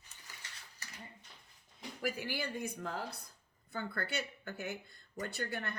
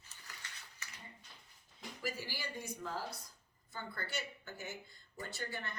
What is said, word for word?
All right. With any of these mugs from Cricut, okay, what you're going to